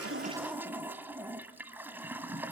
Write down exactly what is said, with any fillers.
(no speech)